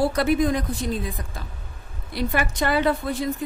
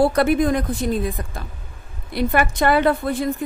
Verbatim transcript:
वो कभी भी उन्हें खुशी नहीं दे सकता। इनफैक्ट चाइल्ड ऑफ विजन्स की